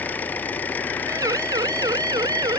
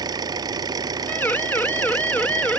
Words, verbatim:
(no speech)